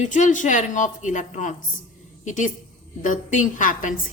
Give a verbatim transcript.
mutual sharing of electrons. It is the thing happens